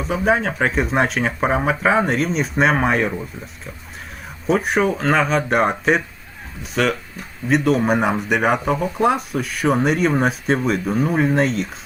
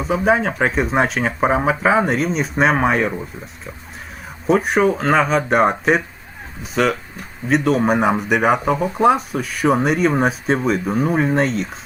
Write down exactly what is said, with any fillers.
завдання, при яких значеннях параметра нерівність не має розв'язків. Хочу нагадати, з відоме нам з дев'ятого класу, що нерівності виду нуль на х